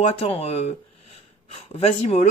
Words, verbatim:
Oh, attends, euh... vas-y mollo.